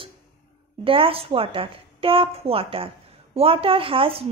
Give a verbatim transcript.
dash water, tap water. Water has